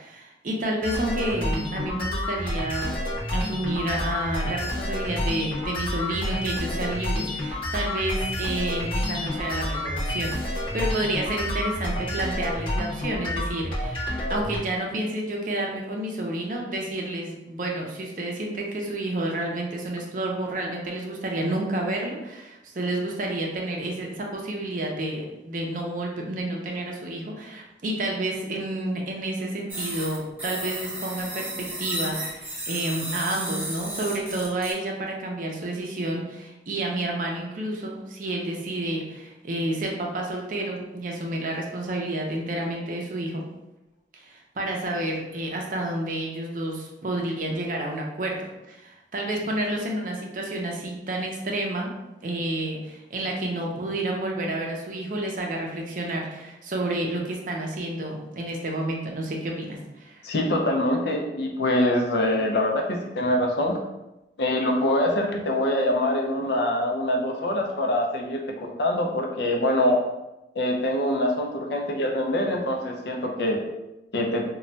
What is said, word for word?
Y tal vez, aunque también me gustaría asumir a la responsabilidad de, de mis sobrinos, que ellos sean libres, tal vez eh, esa no sea la mejor opción. Pero podría ser interesante plantearles la opción, es decir, aunque ya no piense yo quedarme con mi sobrino, decirles, bueno, si ustedes sienten que su hijo realmente es un estorbo, realmente les gustaría nunca verlo, ustedes les gustaría tener esa, esa posibilidad de, de, no volver, de no tener a su hijo, y tal vez en, en ese sentido, tal vez les ponga en perspectiva eh, a ambos, ¿no? Sobre todo a ella para cambiar su decisión y a mi hermano incluso, si él decide eh, ser papá soltero y asumir la responsabilidad enteramente de su hijo, para saber eh, hasta dónde ellos dos podrían llegar a un acuerdo. Tal vez ponerlos en una situación así tan extrema, eh, en la que no pudieran volver a ver a su hijo, les haga reflexionar sobre lo que están haciendo en este momento. No sé qué opinas. Sí, totalmente. Y pues eh, la verdad que sí tienes razón. Eh, lo que voy a hacer es que te voy a llamar en una, unas dos horas para seguirte contando, porque bueno, eh, tengo un asunto urgente que atender, entonces siento que, que te